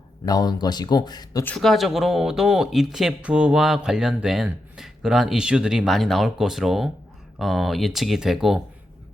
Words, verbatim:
나온 것이고, 또 추가적으로도 이티에프와 관련된 그러한 이슈들이 많이 나올 것으로 어, 예측이 되고,